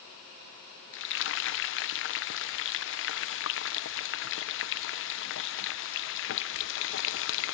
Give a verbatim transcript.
(no speech)